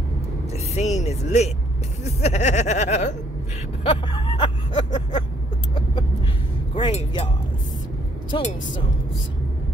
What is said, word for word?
The scene is lit. Graveyards, tombstones.